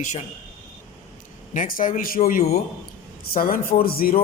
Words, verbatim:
Next I will show you seven four zero